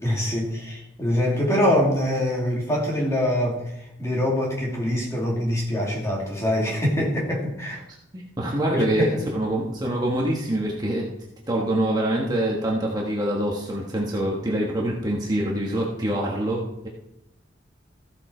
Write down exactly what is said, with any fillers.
Eh sì, ad esempio, però eh, il fatto del- dei robot che puliscono mi dispiace tanto, sai? Ma guarda che Perché sono, com- sono comodissimi perché ti ti tolgono veramente tanta fatica da dosso, nel senso ti levi proprio il pensiero, devi solo attivarlo.